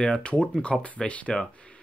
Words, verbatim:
Der Totenkopfwächter.